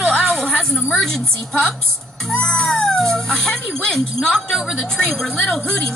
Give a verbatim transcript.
Little owl has an emergency, pups. A heavy wind knocked over the tree where little Hootie